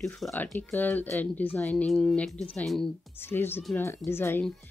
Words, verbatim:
beautiful article and designing neck design, sleeves design,